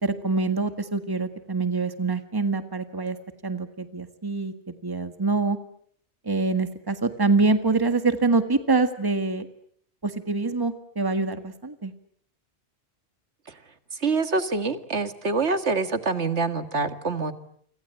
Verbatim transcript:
Te recomiendo o te sugiero que también lleves una agenda para que vayas tachando qué días sí, qué días no. Eh, en este caso, también podrías hacerte notitas de positivismo, te va a ayudar bastante. Sí, eso sí, este, voy a hacer eso también de anotar como